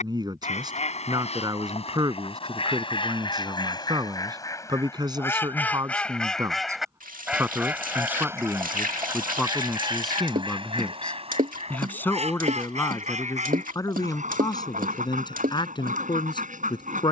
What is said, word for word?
an egotist, not that I was impervious to the critical glances of my fellows, but because of a certain hogskin belt, plethoric and sweat-beanked, which buckled next to the skin above the hips. They have so ordered their lives that it is utterly impossible for them to act in accordance with